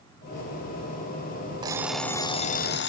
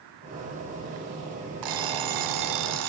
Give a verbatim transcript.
(no speech)